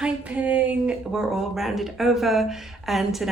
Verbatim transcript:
typing, we're all rounded over, and today